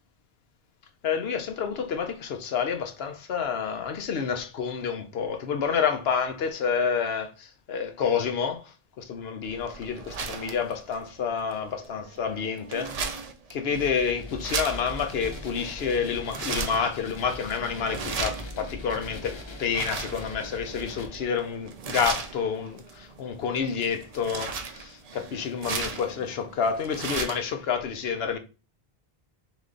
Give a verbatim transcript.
Eh, lui ha sempre avuto tematiche sociali abbastanza, anche se le nasconde un po', tipo il barone rampante c'è eh, Cosimo, questo bambino, figlio di questa famiglia abbastanza, abbastanza abbiente, che vede in cucina la mamma che pulisce le, luma- le lumache. La lumaca non è un animale che fa particolarmente pena, secondo me, se avesse visto uccidere un gatto, un, un coniglietto, capisci che un bambino può essere scioccato, invece lui rimane scioccato e decide di andare via.